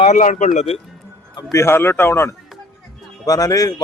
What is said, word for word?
ബീഹാറിലാണ് ഇപ്പോൾ ഉള്ളത്. ബീഹാറിലെ ടൗൺ ആണ്. പറഞ്ഞാല്